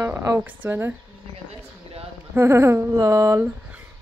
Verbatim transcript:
Augsts, vai ne? Viņš tikai desmit grādi man. Lol.